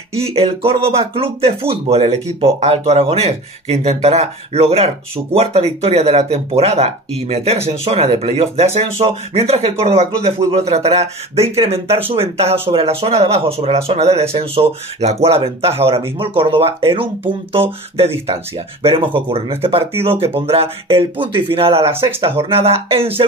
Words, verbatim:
y el Córdoba Club de Fútbol, el equipo alto aragonés, que intentará lograr su cuarta victoria de la temporada y meterse en zona de playoff de ascenso, mientras que el Córdoba Club de Fútbol tratará de incrementar su ventaja sobre la zona de abajo, sobre la zona de descenso, la cual aventaja ahora mismo el Córdoba en un punto de distancia. Veremos qué ocurre en este partido, que pondrá el punto y final a la sexta jornada en Sevilla.